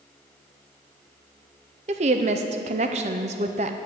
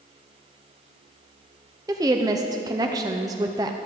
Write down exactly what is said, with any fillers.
If he had missed connections with the